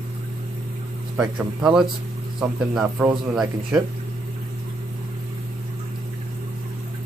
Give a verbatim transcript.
Spectrum pellets, something not frozen that I can ship.